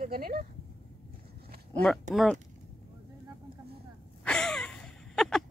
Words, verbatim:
Ganina? Mer mer